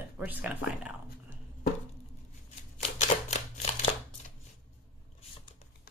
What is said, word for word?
We're just gonna find out.